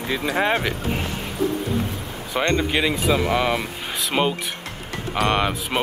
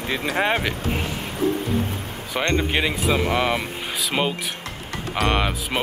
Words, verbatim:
didn't have it. So I ended up getting some um, smoked, uh, smoked